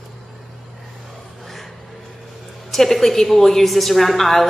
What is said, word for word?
Typically people will use this around eyelids.